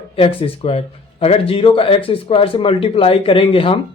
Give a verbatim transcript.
X square. अगर zero का x square से मल्टीप्लाई करेंगे हम